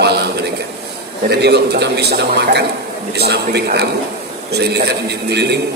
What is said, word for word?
malam mereka. Jadi waktu kami sedang makan di samping aku, saya lihat di keliling